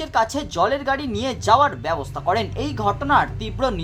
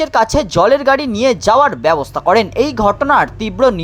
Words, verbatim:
কাছে জলের গাড়ি নিয়ে যাওয়ার ব্যবস্থা করেন। এই ঘটনার তীব্র